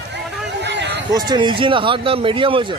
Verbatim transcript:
Question easy না hard না medium হয়েছে?